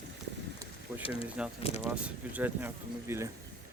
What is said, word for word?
Хочемо відзняти для вас бюджетні автомобілі.